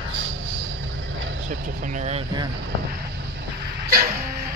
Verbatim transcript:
Shifted from the road here.